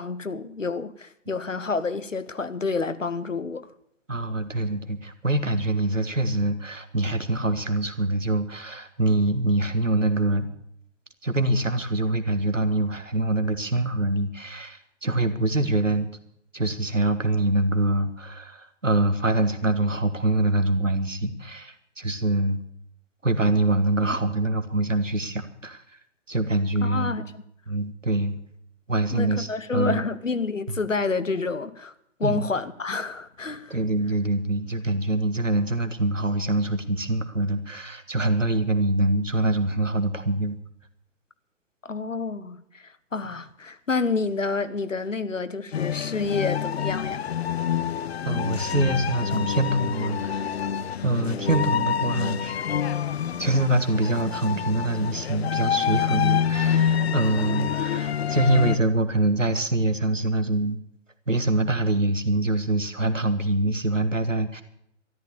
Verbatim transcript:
帮助，有有很好的一些团队来帮助我。啊，对对对，我也感觉你这确实你还挺好相处的，就你你很有那个，就跟你相处就会感觉到你有很有那个亲和力，就会不自觉的，就是想要跟你那个呃发展成那种好朋友的那种关系，就是会把你往那个好的那个方向去想，就感觉啊，嗯对，我还是你的喜那可能是我 嗯。命里自带的这种光嗯环吧。对对对对对，就感觉你这个人真的挺好相处，挺亲和的，就很乐意跟你能做那种很好的朋友。哦，啊，那你呢？你的那个就是事业怎么样呀？嗯，我事业是那种天童嘛，嗯，天童的话，就是那种比较躺平的那种型，比较随和的，嗯，就意味着我可能在事业上是那种没什么大的野心，就是喜欢躺平，喜欢待在